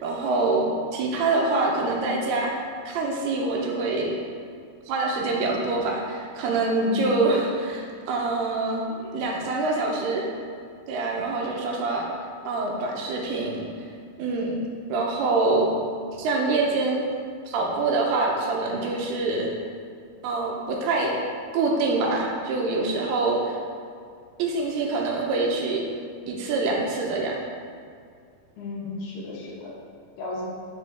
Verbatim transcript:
然后其他的话，可能在家看戏，我就会花的时间比较多吧，可能就呃两三个小时，对呀、然后就刷刷呃短视频，嗯，然后像夜间跑步的话，可能就是呃不太固定吧，就有时候一星期可能会去一次两次这样。嗯，是的，是的，了解。